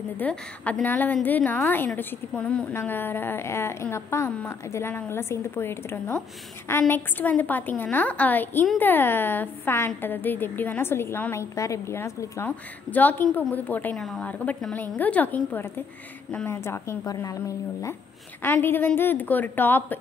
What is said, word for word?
இருந்தது. அதனால் வந்து நான் என்னோடய சித்தி பொண்ணும் நாங்கள் எங்கள் அப்பா அம்மா இதெல்லாம் நாங்கள்லாம் சேர்ந்து போய் எடுத்துகிட்டு வந்தோம். அண்ட் நெக்ஸ்ட் வந்து பார்த்திங்கன்னா இந்த ஃபேண்ட், அதாவது இது எப்படி வேணால் சொல்லிக்கலாம், நைட் வேர் எப்படி வேணால் சொல்லிக்கலாம், ஜாக்கிங் போகும்போது போட்டால் இன்னும் நல்லாயிருக்கும். பட் நம்மளை எங்கே ஜாக்கிங் போகிறது, நம்ம ஜாக்கிங் போகிற நிலமையிலும் இல்லை. அண்ட் இது வந்து இதுக்கு ஒரு டாப்,